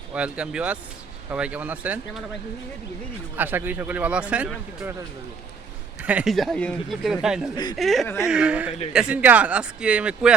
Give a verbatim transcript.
Welcome viewers, সবাই কেমন আছেন? আশা করি সকলে ভালো আছেন। এই যাই এসিন গান আজকে আমি কই